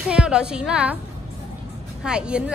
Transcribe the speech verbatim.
theo đó chính là Hải Yến